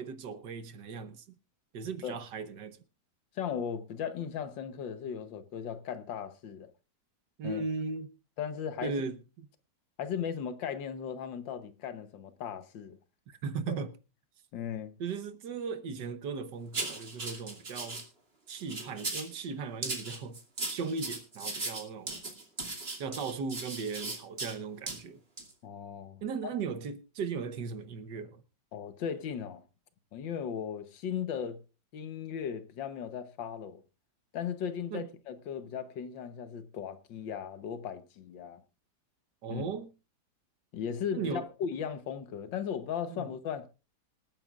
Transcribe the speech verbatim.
一直走回以前的样子，也是比较对，嗨的那种。像我比较印象深刻的是有首歌叫《干大事》的，哎，嗯，但是还是就是还是没什么概念，说他们到底干了什么大事。嗯，这就是这就是以前歌的风格啊，就是会这种比较气派，用气派嘛，就是比较凶一点，然后比较那种要到处跟别人吵架的那种感觉。哦诶那那你有听最近有在听什么音乐吗？哦，最近哦，因为我新的音乐比较没有在 follow，但是最近在那听的歌比较偏向像是大基呀、罗百吉呀、嗯，哦，也是比较那你有不一样风格，但是我不知道算不嗯算